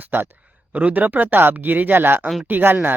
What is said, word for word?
असतात. रुद्रप्रताप गिरिजाला अंगठी घालणार